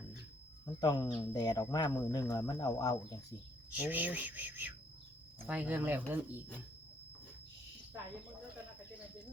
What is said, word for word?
มันต้องแดดออกมามือหนึ่งแล้วมันเอาเอาอย่างสิไฟเครื่องแล้วเครื่องอีก